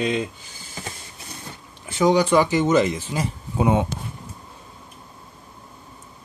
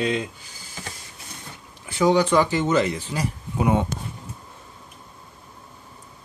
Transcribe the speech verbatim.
えー、正月明けぐらいですね、この